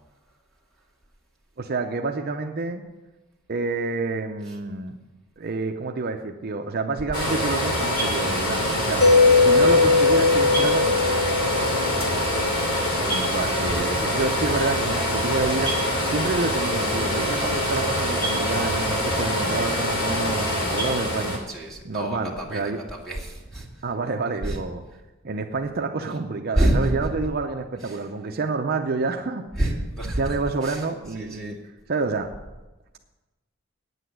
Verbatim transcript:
O sea que básicamente, eh, eh, ¿cómo te iba a decir, tío? O sea, básicamente eso lo no sería de verdad. O sea, si no lo construyeras, si lo hicieras, vale, eh, yo es que es verdad que mi objetivo de vida siempre lo he tenido, tío. Lo que pasa es que esto me pasa mucho con ganas con las cosas encontradas menos regulado en España. Sí, sí. No, acá Normal. O también, sea, acá también. ah, vale, vale, digo, en España está la cosa complicada, ¿sabes? Ya no te digo alguien espectacular, con que sea normal, yo ya, ya me voy sobrando Sí, y, sí. ¿sabes? O sea,